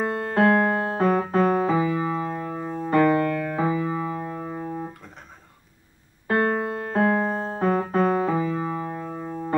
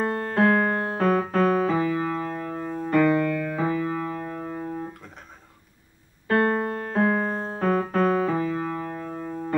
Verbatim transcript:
(no speech)